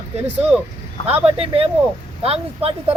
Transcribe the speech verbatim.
తెలుసు. కాబట్టి మేము కాంగ్రెస్ పార్టీ